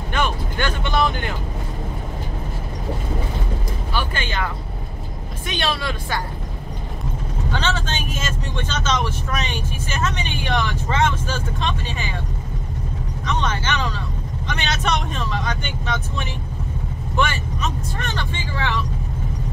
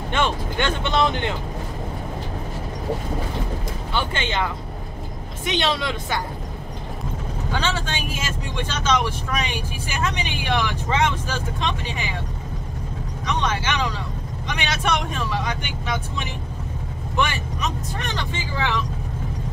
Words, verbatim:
No, it doesn't belong to them. Okay, y'all. See you on the other side. Another thing he asked me, which I thought was strange, he said, how many uh, drivers does the company have? I'm like, I don't know. I mean, I told him, I think about twenty. But I'm trying to figure out